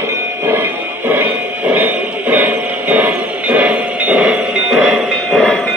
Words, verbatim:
(no speech)